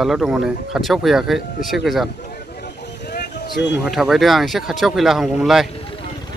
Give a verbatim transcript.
ल' दङ नै खाथियाव फैयाखै एसे गोजान जोम होथाबायदों आं एसे खाथियाव फैला हामगौमोनलाय